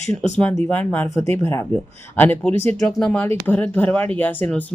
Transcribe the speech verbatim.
યાસીન ઉસ્માન દિવાન મારફતે ભરાવ્યો અને પોલીસે ટ્રકના માલિક ભરત ભરવાડ યાસીન ઉસ્માન